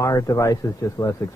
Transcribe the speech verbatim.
Our device is just less expensive.